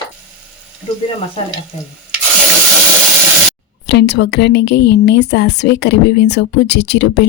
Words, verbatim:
ರುಬ್ಬಿರೋ ಮಸಾಲೆ ಹಾಕ್ತಾಯಿದ್ದೀನಿ. ಫ್ರೆಂಡ್ಸ್, ಒಗ್ಗರಣೆಗೆ ಎಣ್ಣೆ, ಸಾಸಿವೆ, ಕರಿಬೇವಿನ ಸೊಪ್ಪು, ಜಜ್ಜಿರೋ ಬೆಳ್ಳುಳ್ಳಿ